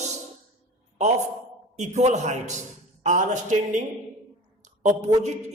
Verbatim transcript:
of equal heights are standing opposite